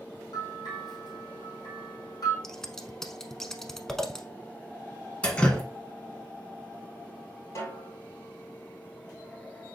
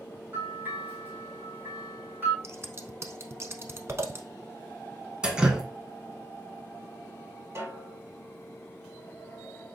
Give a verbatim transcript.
(no speech)